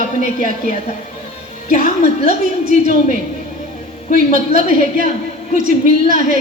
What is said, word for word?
आपने क्या किया था? क्या मतलब इन चीजों में? कोई मतलब है क्या? कुछ मिलना है